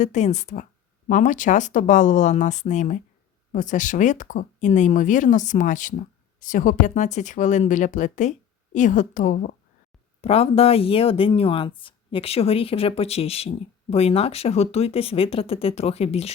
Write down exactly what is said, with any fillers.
дитинства. Мама часто балувала нас ними, бо це швидко і неймовірно смачно. Всього п'ятнадцять хвилин біля плити і готово. Правда, є один нюанс, якщо горіхи вже почищені, бо інакше готуйтесь витратити трохи більше